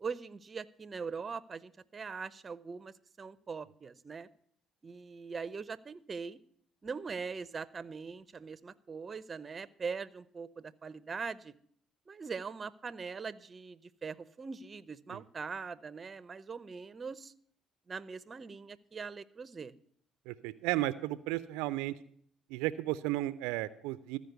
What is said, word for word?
Hoje em dia, aqui na Europa, a gente até acha algumas que são cópias, né. E aí eu já tentei, não é exatamente a mesma coisa, né, perde um pouco da qualidade, mas é uma panela de de ferro fundido, Sim. esmaltada, né, mais ou menos na mesma linha que a Le Creuset. Perfeito. É, mas pelo preço realmente e já que você não, eh, cozinha